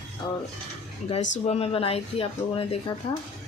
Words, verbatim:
और गाइस सुबह में बनाई थी, आप लोगों ने देखा था।